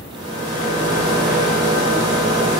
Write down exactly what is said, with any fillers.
(no speech)